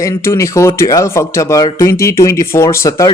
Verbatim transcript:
ten twenty-four, twelve October twenty twenty-four, Saturday.